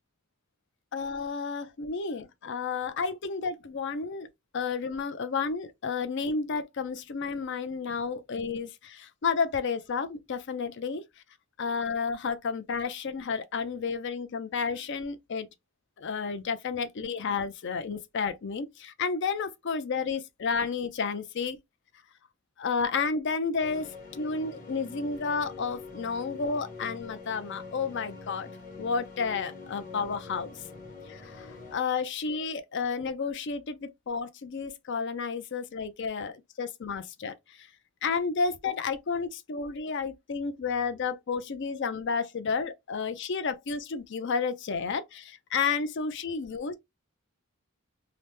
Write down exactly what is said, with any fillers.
Uh, me, uh, I think that one uh, remember one uh, name that comes to my mind now is Mother Teresa. Definitely, uh, her compassion, her unwavering compassion, it uh, definitely has uh, inspired me. And then, of course, there is Rani Chansi. Uh, and then there's Kyun Nizinga of Nongo and Matama. Oh my God, what a, a powerhouse! Uh, she uh, negotiated with Portuguese colonizers like a chess master. And there's that iconic story, I think, where the Portuguese ambassador, uh, she refused to give her a chair, and so she used